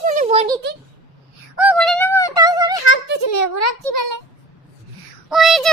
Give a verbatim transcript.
উনি বডিতে ও বলে না তাও আমি হাঁটতে চলে যাবো রাত্রিবেলা ওই